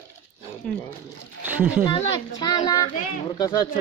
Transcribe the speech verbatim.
चलो अच्छा ला और कैसा अच्छा